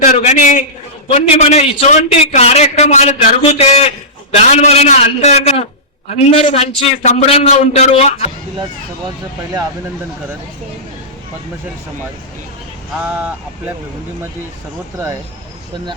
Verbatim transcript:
కానీ కొన్ని మన ఇటువంటి కార్యక్రమాలు జరిగితే దాని వలన అందరూ అందరూ మంచి సంబరంగా ఉంటారు. सर्वांचं पहिले अभिनंदन करत पद्मश्री समाज हा आपल्या भिवंडीमध्ये सर्वत्र आहे, पण